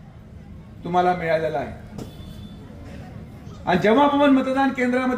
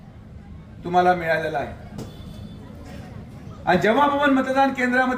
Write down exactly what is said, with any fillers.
तुम्हाला मिळालेला आहे. आणि जेव्हा आपण मतदान केंद्रामध्ये